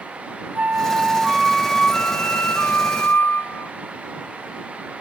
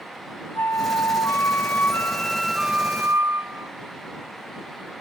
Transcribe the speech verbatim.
(no speech)